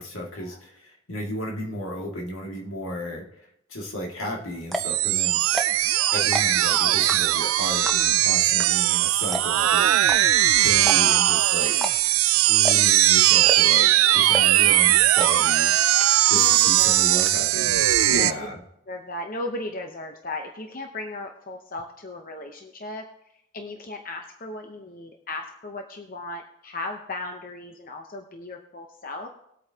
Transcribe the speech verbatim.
stuff because you know you want to be more open, you want to be more just like happy and stuff, and then at the end, like it just like your heart being constantly in a cycle of just pain and just like limiting yourself to like just your own qualities just to see somebody else happy. Yeah, Deserve that. Nobody deserves that. If you can't bring your full self to a relationship and you can't ask for what you need, ask for what you want, have boundaries, and also be your full self,